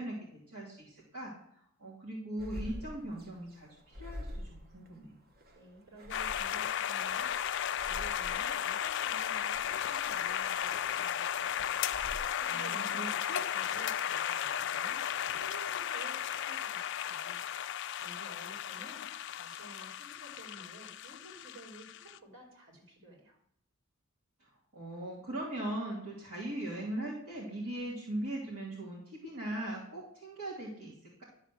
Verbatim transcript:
안전하게 대처할 수 있을까? 어 그리고 일정 변경이 자주 필요할지도 좀 궁금해요. 네. 그런 점을 보다 자주 필요해요. 어 그러면 또 자유여행을 할 때 미리 준비해 두면 좋은 팁이나 꼭 챙겨야 될 게 있을까?